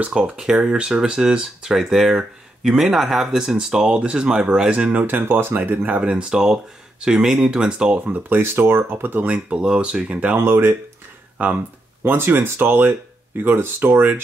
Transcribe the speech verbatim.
It's called Carrier Services. It's right there. You may not have this installed. This is my Verizon Note ten Plus and I didn't have it installed. So you may need to install it from the Play Store. I'll put the link below so you can download it. Um, once you install it, you go to storage.